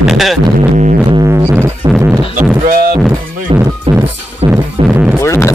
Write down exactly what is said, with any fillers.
Not drive for me. Where's that